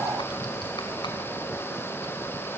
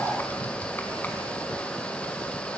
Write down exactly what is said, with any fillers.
(no speech)